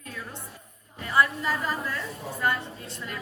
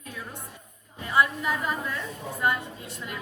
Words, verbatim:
diliyoruz. E, albümlerden de güzel gelişmelerimiz